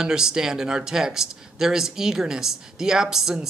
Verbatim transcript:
understand in our text, there is eagerness, the absence